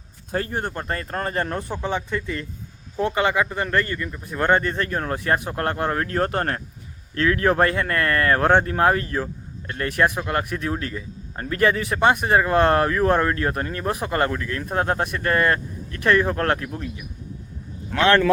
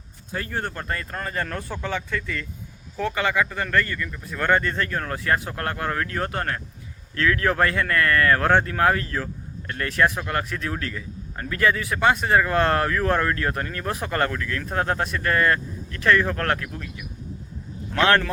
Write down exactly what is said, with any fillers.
થઈ ગયું હતું, પણ ત્યાં ત્રણ હજાર નવસો કલાક થઈ હતી. સો કલાક આટલું તને રહી ગયું, કેમ કે પછી વરાદી થઈ ગયો ને ચારસો કલાક વાળો વિડીયો હતો ને એ વિડીયો ભાઈ છે ને વરાદીમાં આવી ગયો, એટલે ચારસો કલાક સીધી ઉડી ગઈ. અને બીજા દિવસે પાંચ હજાર વ્યૂ વાળો વિડીયો હતો ને એની બસો કલાક ઉડી ગઈ. એમ થતાં થતાં સીધે અઠ્યાવીસો કલાક પૂગી ગયો માંડ.